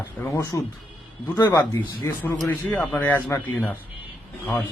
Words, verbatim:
এবং ওষুধ দুটোই বাদ দিয়েছি, দিয়ে শুরু করেছি আপনার অ্যাজমা ক্লিনার খাওয়ার।